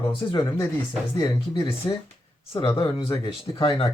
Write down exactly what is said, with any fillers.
Siz önümde değilsiniz. Diyelim ki birisi sırada önünüze geçti. Kaynak